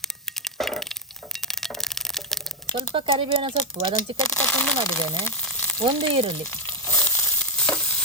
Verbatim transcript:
ಸ್ವಲ್ಪ ಕರಿಬೇವಿನ ಸೊಪ್ಪು, ಅದನ್ನು ಚಿಕ್ಕ ಚಿಕ್ಕ ತುಂಡು ಮಾಡಿದ್ದೇನೆ. ಒಂದು ಈರುಳ್ಳಿ,